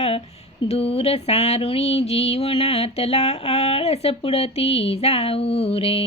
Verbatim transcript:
दूर सारुणी जीवनातला आळस पुढती जाऊ रे.